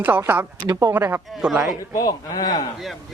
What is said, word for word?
สองสามนิ้วโป้งก็ได้ครับกดไลค์นิ้วโป้งอ่า